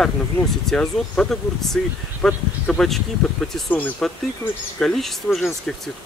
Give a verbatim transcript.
Вносите азот под огурцы, под кабачки, под патиссоны, под тыквы. Количество женских цветков